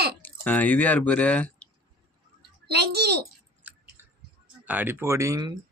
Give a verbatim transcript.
இது யார் பேரு? அடி போடிங்.